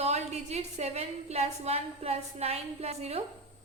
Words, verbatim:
all digits seven plus one plus nine plus zero.